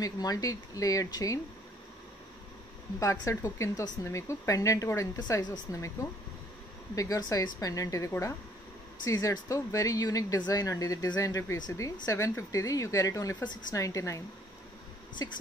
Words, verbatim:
మీకు multi layered chain, back side hook ఇంత వస్తుంది మీకు. పెండెంట్ కూడా ఇంత సైజ్ వస్తుంది మీకు, బిగ్గర్ సైజ్ పెండెంట్. ఇది కూడా సీజెడ్స్తో వెరీ యూనిక్ డిజైన్ అండి. ఇది డిజైనరీ పీస్. ఇది seven ఫిఫ్టీది, you carry it only for six ninety nine six